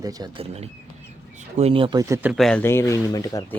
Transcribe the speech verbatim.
ਚਾਦਰ ਨਾਲ ਹੀ ਕੋਈ ਨਹੀਂ, ਆਪਾਂ ਇੱਥੇ ਤਰਪੈਲ ਦਾ ਹੀ ਅਰੇਂਜਮੈਂਟ ਕਰਦੇ